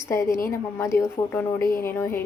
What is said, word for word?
ತೋರಿಸ್ತಾ ಇದ್ದೀನಿ. ನಮ್ಮಮ್ಮ ದೇವ್ರ ಫೋಟೋ ನೋಡಿ ಏನೇನೋ ಹೇಳಿ